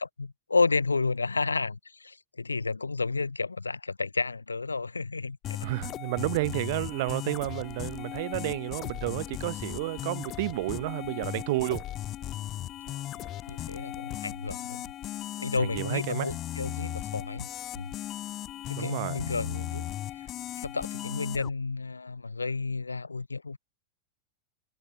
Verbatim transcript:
Cậu ô, đền Hùng luôn à? Thế thì là cũng giống như, kiểu, một dạng, kiểu, tẩy trang của tớ thôi. Mà đúng đen thiệt á, lần đầu tiên mà mình, ờ, mình thấy nó đen vậy luôn á, bình thường nó chỉ có xỉu ơ, có một tí bụi trong đó thôi, bây giờ là đen thui luôn. Thế là cũng ảnh hưởng đi đâu Tiết mình kiệm cũng hết cây mắt. tiêu chí một cõi. Thế Đúng thì rồi. bình thường thì theo cậu thì cái nguyên nhân, a, mà gây ra ô nhiễm không